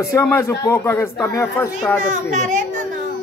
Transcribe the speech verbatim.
Desceu mais um pouco, agora você tá meio afastada, filha. Não, careta não.